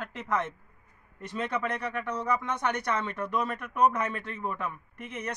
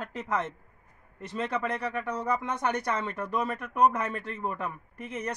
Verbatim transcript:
Thirty five. इसमें कपड़े का कट होगा अपना साढ़े चार मीटर, दो मीटर टॉप, ढाई मीटर की बॉटम। ठीक है, ये